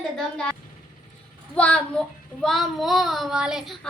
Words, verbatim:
దొంగ వామో వామో అవ్వాలి.